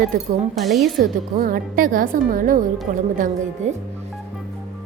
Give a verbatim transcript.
பழைய சோத்துக்கும் அட்டகாசமான ஒரு குழம்பு தாங்க இது.